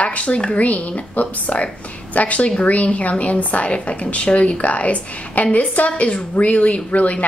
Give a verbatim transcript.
actually green. Oops, sorry. It's actually green here on the inside if I can show you guys. And this stuff is really, really nice.